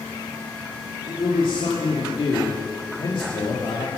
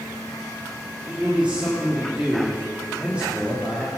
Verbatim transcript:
It will be something to do henceforth.